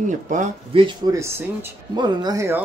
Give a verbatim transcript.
pá, verde fluorescente. Mano, na real